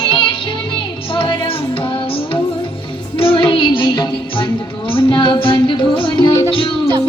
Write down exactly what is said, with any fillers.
শুনে পরম বাউল নইলে বাঁধবো না বাঁধবো না চুপ